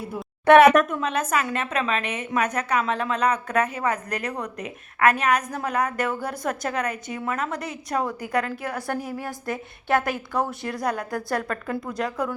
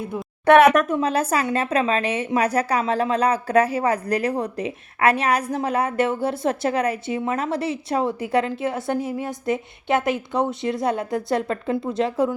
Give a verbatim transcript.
तर आता तुम्हाला सांगण्याप्रमाणे माझ्या कामाला मला अकरा हे वाजलेले होते आणि आज ना मला देवघर स्वच्छ करायची मनामध्ये इच्छा होती, कारण की असं नेहमी असते की आता इतका उशीर झाला तर चल पटकन पूजा करून